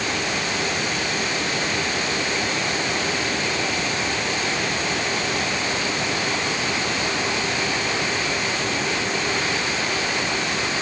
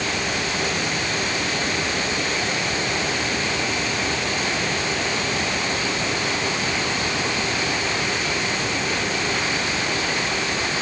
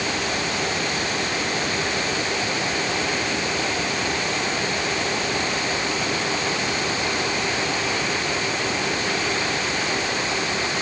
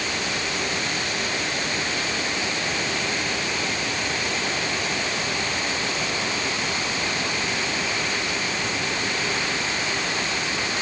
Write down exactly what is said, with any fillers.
(no speech)